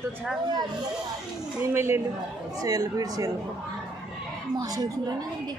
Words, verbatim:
तो छा नहीं मैं ले लूँ सेल्फी सेल्फी माँ सेल्फी लेना